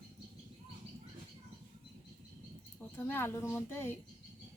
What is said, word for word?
প্রথমে আলুর মধ্যে